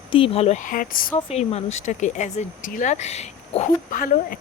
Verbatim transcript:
সত্যিই ভালো, hats off এই মানুষটাকে অ্যাজ এ ডিলার, খুব ভালো।